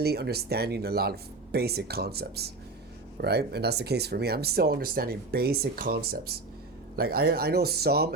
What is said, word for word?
understanding a lot of basic concepts, right? And that's the case for me. I'm still understanding basic concepts. Like I, I know some